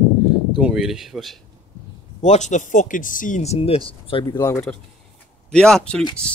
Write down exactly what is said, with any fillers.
Don't really, but watch the fucking scenes in this. Sorry about the language, but the absolute